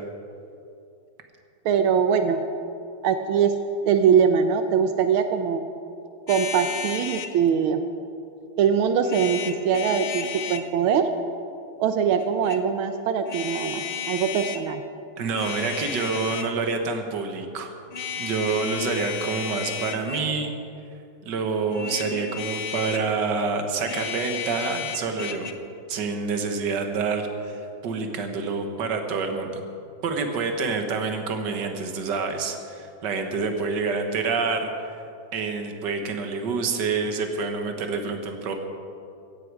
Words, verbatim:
Pero bueno, aquí es el dilema, ¿no? ¿Te gustaría como compartir y que el mundo se beneficiara de tu superpoder? ¿O sería como algo más para ti, nada más, algo personal? No, mira que yo no lo haría tan público. Yo lo usaría como más para mí, lo usaría como para sacarle ventaja solo yo, sin necesidad de dar publicándolo para todo el mundo. Porque puede tener también inconvenientes, tú sabes. La gente se puede llegar a enterar, eh, puede que no le guste, se puede no meter de pronto en pro